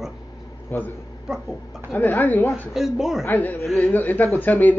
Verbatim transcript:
Was it? Bro, I didn't, I didn't watch it. It's boring. I, it's not gonna tell me.